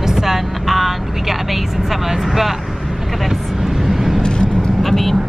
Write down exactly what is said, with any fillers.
the sun and we get amazing summers, but look at this. I mean,